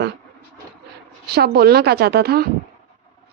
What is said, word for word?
सकता। शाह बोलना क्या चाहता था?